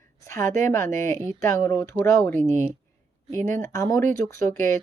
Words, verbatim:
사대 만에 이 땅으로 돌아오리니 이는 아모리 족속의